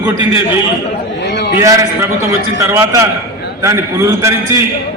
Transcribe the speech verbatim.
కొట్టిందే వీళ్ళు టీఆర్ఎస్ ప్రభుత్వం వచ్చిన తర్వాత దాన్ని పునరుద్ధరించి